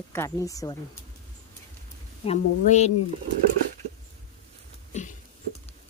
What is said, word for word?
อากาศในสวนยามโมเวน